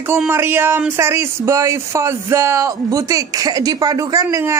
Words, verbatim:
Mariam Series by Fazal Boutique dipadukan dengan